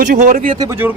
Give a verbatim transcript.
ਕੁਝ ਹੋਰ ਵੀ ਇੱਥੇ ਬਜ਼ੁਰਗ